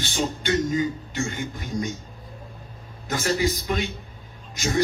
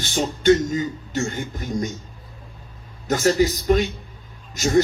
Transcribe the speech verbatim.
sont tenus de réprimer. Dans cet esprit, je veux